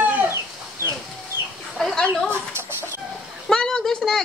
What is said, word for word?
Ay, ano? Manong, there's an egg.